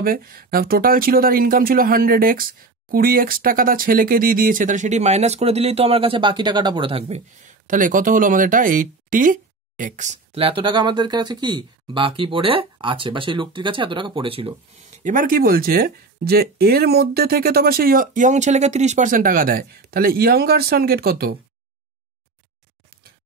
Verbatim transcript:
হবে না, টোটাল ছিল তার ইনকাম ছিল হান্ড্রেড এক্স, কুড়ি এক্স টাকা তার ছেলেকে দিয়ে দিয়েছে, তাহলে সেটি মাইনাস করে দিলেই তো আমার কাছে বাকি টাকাটা পড়ে থাকবে। তাহলে কত হলো আমাদের এটা এইটটি এক্স। তাহলে এত টাকা আমাদের কাছে কি বাকি পড়ে আছে, বা সেই লোকটির কাছে এত টাকা পড়েছিল। এবার কি বলছে যে এর মধ্যে থেকে তো আবার সেই ইয়ং ছেলেকে তিরিশ পার্সেন্ট টাকা দেয়, তাহলে ইয়ঙ্গার সন গেট কত,